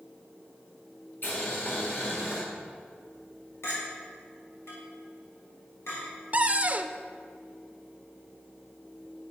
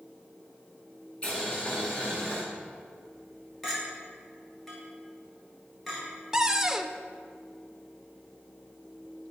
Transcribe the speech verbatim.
(no speech)